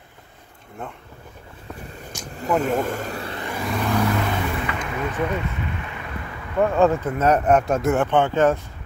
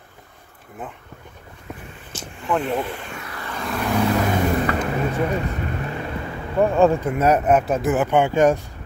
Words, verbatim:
No. Plenty over. But other than that, after I do that podcast,